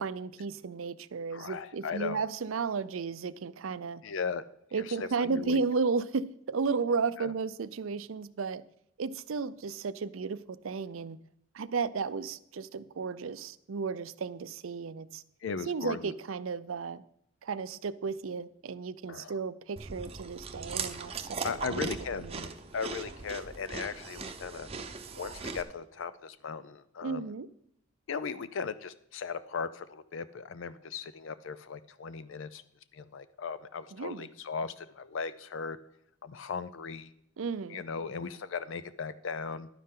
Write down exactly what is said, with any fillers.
finding peace in nature is if Right, if I you know. have some allergies, it can kinda Yeah, you're it can sniffling kinda your be a weed. little a little rough in Yeah. those situations, but it's still just such a beautiful thing, and I bet that was just a gorgeous gorgeous thing to see, and it's It was seems like gorgeous. it kind of, uh, kinda stuck with you, and you can still picture it to this day, and that's, uh, I I really can. I really can, and actually we kinda once we got to the top of this mountain, um, Mhm. you know, we we kinda just sat apart for a little bit, but I remember just sitting up there for, like, twenty minutes and just being like, um, I was totally Yeah. exhausted, my legs hurt, I'm hungry, you Mhm. know, and we Mhm. still gotta make it back down.